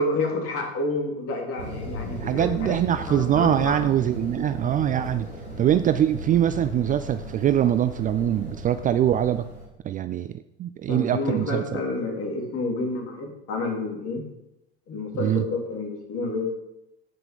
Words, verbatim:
ياخد حقه ده ده يعني حاجات دي احنا حفظناها يعني وزهقناها اه يعني. طب انت في في مثلا في مسلسل في غير رمضان في العموم اتفرجت عليه وعجبك يعني؟ ايه اللي كان في اكتر مسلسل؟ مسلسل اسمه جن معاك، اتعمل جزئين. المسلسل امم ده كان بيشتغل